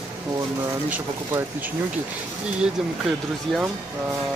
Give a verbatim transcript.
Вон Миша покупает печенюки. И едем к друзьям.